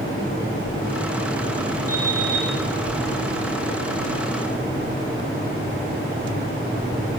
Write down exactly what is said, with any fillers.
(no speech)